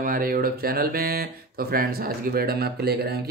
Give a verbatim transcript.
हमारे YouTube channel में। तो फ्रेंड्स आज की वीडियो में आपके लेकर आए हैं